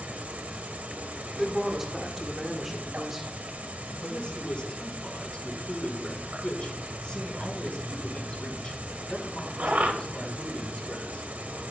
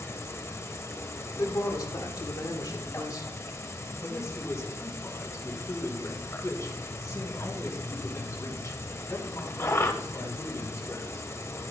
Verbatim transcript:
They brought us back to the vanishing vessel. Because it was T-Fives with food and fresh fish, seen almost within its reach, Pepper Pot Market was by breeding express.